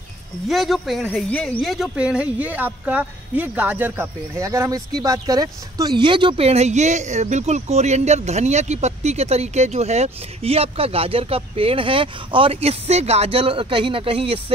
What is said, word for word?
ये जो पेड़ है ये ये जो पेड़ है ये आपका ये गाजर का पेड़ है। अगर हम इसकी बात करें तो ये जो पेड़ है ये बिल्कुल कोरिएंडर धनिया की पत्ती के तरीके जो है ये आपका गाजर का पेड़ है और इससे गाजर कहीं ना कहीं इससे